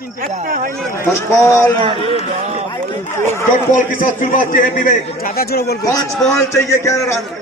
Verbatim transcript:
Ball dot ball के साथ शुरुआत की है विवेक, पांच बॉल चाहिए ग्यारह रन।